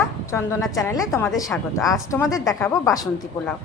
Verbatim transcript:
চন্দনা চ্যানেলে তোমাদের স্বাগত। আজ তোমাদের দেখাবো বাসন্তী পোলাও।